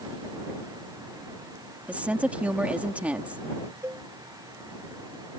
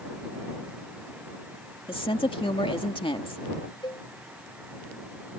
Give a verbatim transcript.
His sense of humor is intense.